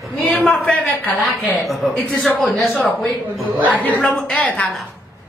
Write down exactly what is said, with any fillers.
Ni ma fe be kala ke. It is so ko ne so ro ko. A diploma e ta da.